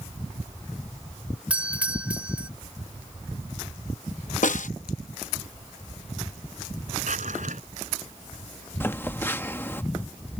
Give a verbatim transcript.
(no speech)